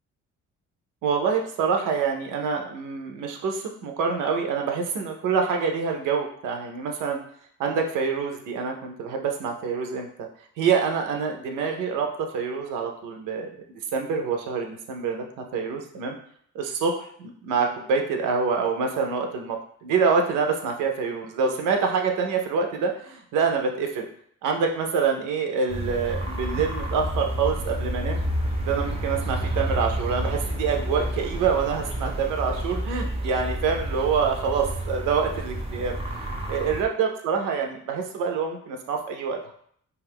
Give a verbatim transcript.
والله بصراحة يعني أنا م مش قصة مقارنة أوي، أنا باحس إن كل حاجة ليها الجو بتاعها، يعني مثلًا عندك فيروز دي، أنا كنت باحب أسمع فيروز إمتى؟ هي أنا أنا دماغي رابطة فيروز على طول بديسمبر، هو شهر ديسمبر ده بتاع فيروز تمام، الصبح مع كوباية القهوة أو مثلًا وقت المطبخ، دي الأوقات اللي أنا باسمع فيها فيروز، لو سمعت حاجة تانية في الوقت ده، لأ أنا باتقفل. عندك مثلًا إيه ال بالليل متأخر خالص قبل ما أنام ده أنا ممكن أسمع فيه تامر عاشور، أنا باحس دي أجواء كئيبة وأنا هاسمع تامر عاشور يعني فاهم، اللي هو خلاص ده وقت الاكتئاب. آآ الراب ده بصراحة يعني باحسه بقى اللي هو ممكن أسمعه في أي وقت.